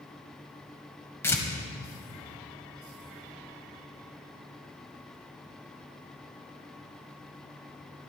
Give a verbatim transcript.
(no speech)